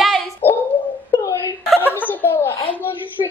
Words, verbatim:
Guys. Oh my God. I'm Isabella. I love you for